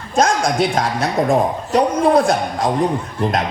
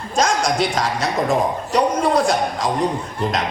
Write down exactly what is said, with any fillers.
จ้าอธิษฐานยังก็ดอกจมอยู่ว่าสั่นเอาอยู่ลูกดำ